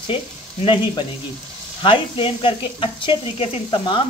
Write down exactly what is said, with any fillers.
से नहीं बनेगी। हाई फ्लेम करके अच्छे तरीके से इन तमाम